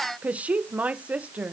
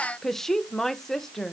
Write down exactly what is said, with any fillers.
Because she's my sister.